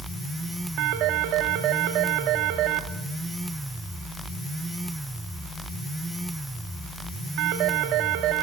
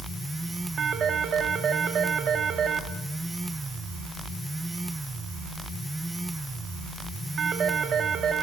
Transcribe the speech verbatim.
(no speech)